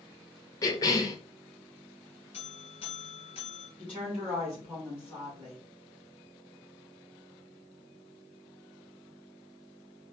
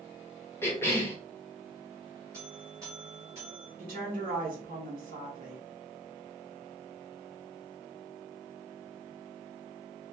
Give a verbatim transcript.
She turned her eyes upon them sadly.